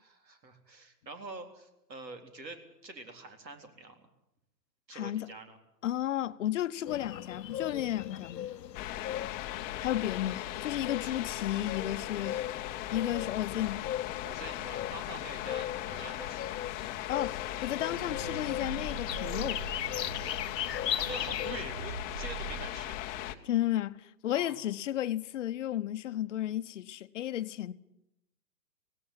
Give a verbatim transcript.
然后，呃，你觉得这里的韩餐怎么样呢？吃过韩餐，几家呢？啊，我就吃过两家，不就那两家吗？还有别的吗？就是一个猪蹄，一个是，一个是 Ozin。我在当上那家怎么样？哦，我在当上吃过一家那个烤肉。哦，那好贵，我现在都没敢吃。真的吗？我也只吃过一次，因为我们是很多人一起吃 A 的钱